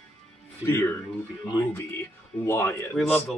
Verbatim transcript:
Fear movie, movie Lions. We love the